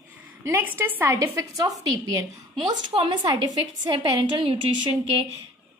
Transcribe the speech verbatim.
Next is side effects of T P N. Most common side effects हैं parental nutrition के